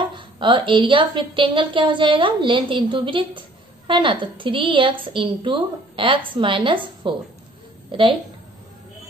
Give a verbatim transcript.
और area of rectangle क्या हो जाएगा, लेंथ इंटू ब्रेथ है ना, तो three x into x minus four, right.